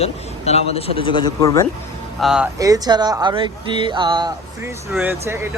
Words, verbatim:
তারা আমাদের সাথে যোগাযোগ করবেন। এছাড়া আরও একটি ফ্রিজ রয়েছে, এটা